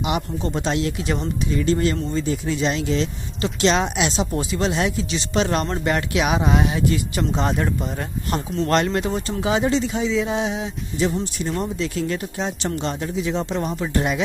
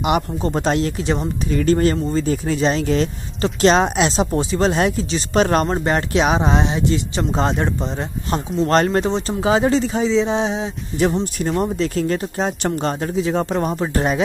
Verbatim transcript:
आप हमको बताइए कि जब हम थ्री डी में ये मूवी देखने जाएंगे तो क्या ऐसा पॉसिबल है कि जिस पर रावण बैठ के आ रहा है, जिस चमगादड़ पर, हमको मोबाइल में तो वो चमगादड़ ही दिखाई दे रहा है, जब हम सिनेमा में देखेंगे तो क्या चमगादड़ की जगह पर वहाँ पर ड्रैगन